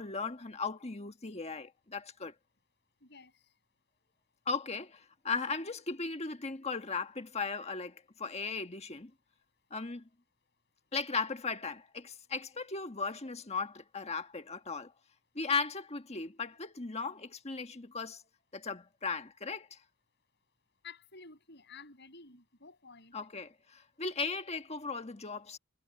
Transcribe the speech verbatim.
learn how to use the A I. That's good. Yes. Okay, uh, I'm just skipping into the thing called rapid fire, uh, like for A I edition. Um, like rapid fire time. Ex- expect your version is not uh, rapid at all. We answer quickly, but with long explanation because that's a brand, correct? Absolutely. I'm ready. Go for it. Okay. Will A I take over all the jobs?